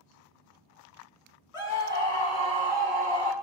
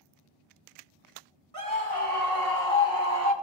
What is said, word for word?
(no speech)